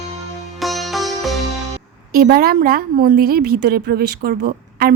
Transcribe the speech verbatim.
এবার আমরা মন্দিরের ভিতরে প্রবেশ করব। আর